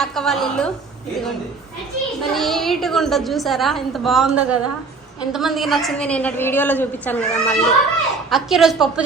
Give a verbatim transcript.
అక్క వాళ్ళ ఇల్లు నీట్గా ఉంటుంది చూసారా, ఎంత బాగుందో కదా. ఎంతమందికి నచ్చింది నేను వీడియోలో చూపించాను కదా. మళ్ళీ అక్క ఈరోజు పప్పు